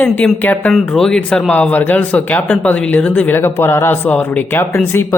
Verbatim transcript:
Team captain Rohit Sharma அவர்கள் so captain பதவியிலிருந்து விலக போறாரா? ஸோ அவருடைய கேப்டன்சி